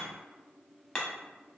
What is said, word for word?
(no speech)